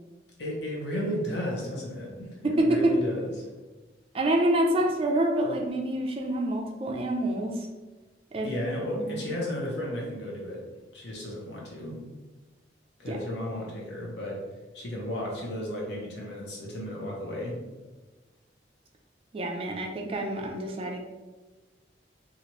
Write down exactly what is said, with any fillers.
It it really does, doesn't it? It really does. And I mean, that sucks for her, but, like, maybe you shouldn't have multiple animals if Yeah, and well and she has another friend that can go do it. She just doesn't want to, Yeah. 'cause her mom won't take her, but she can walk. She lives, like, maybe ten minutes a ten-minute walk away. Yeah, man, I think I'm I'm deciding